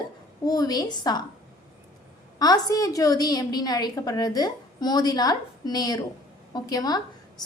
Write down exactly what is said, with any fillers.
உவே சா. ஆசிய ஜோதி அப்படின்னு அழைக்கப்படுறது மோதிலால் நேரு. ஓகேவா?